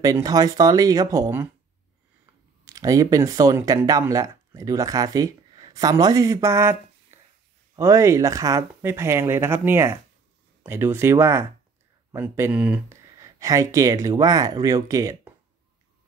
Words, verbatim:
เป็น Toy Story ครับผมอันนี้เป็นโซนกันดั้มแล้วไหนดูราคาสิสามร้อยสี่สิบบาทเฮ้ยราคาไม่แพงเลยนะครับเนี่ยไหนดูซิว่ามันเป็นไฮเกรดหรือว่าเรียลเกรด